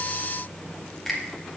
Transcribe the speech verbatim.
(no speech)